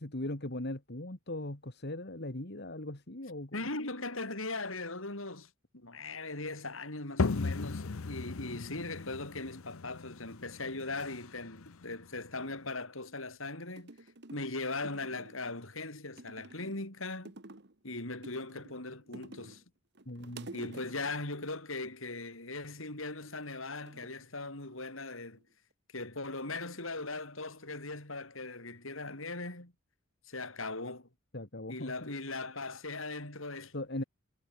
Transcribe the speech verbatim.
¿Se tuvieron que poner puntos, coser la herida, algo así? ¿O cómo? Sí, yo creo que tendría alrededor de unos nueve, diez años más o menos. Y, y sí, recuerdo que mis papás, pues empecé a llorar y ten- te- se está muy aparatosa la sangre. Me llevaron a, la, a urgencias, a la clínica y me tuvieron que poner puntos. Mm, Y pues ya, yo creo que, que ese invierno, esa nevada que había estado muy buena, de, que por lo menos iba a durar dos, tres días para que derritiera la nieve, se acabó. se acabó. y la, y la pasé adentro del, So, En